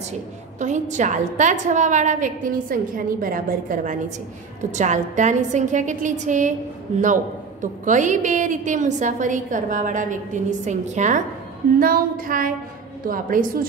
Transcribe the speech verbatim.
છે તો અહીં ચાલતા જવાવાળા વ્યક્તિની સંખ્યાની બરાબર કરવાની છે। તો ચાલતાની સંખ્યા કેટલી છે? નવ। તો કઈ બે રીતે મુસાફરી કરવાવાળા વ્યક્તિની સંખ્યા નવ થાય? તો આપણે શું